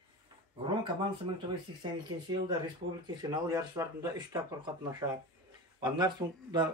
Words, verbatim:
Ғұрым командасы мың тоғыз жүз сексен екінші жылда республика финал ярышларында үш тапқыр қатнашар. Андан соң да